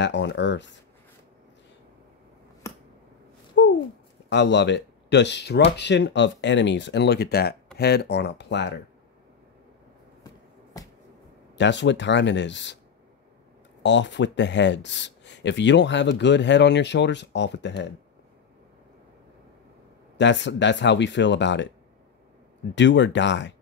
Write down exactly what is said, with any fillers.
on earth. Woo! I love it. Destruction of enemies. And look at that. Head on a platter. That's what time it is. Off with the heads. If you don't have a good head on your shoulders, off with the head. That's, that's how we feel about it. Do or die.